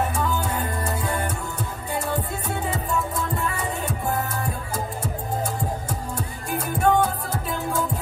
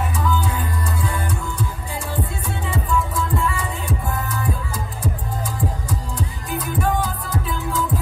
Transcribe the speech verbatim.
(no speech)